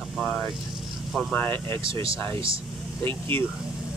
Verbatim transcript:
apart for my exercise. Thank you.